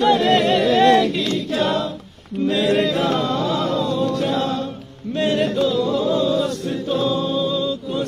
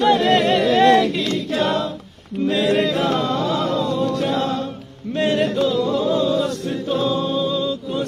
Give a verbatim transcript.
करेगी क्या मेरे गाँव जा, मेरे दोस्तों को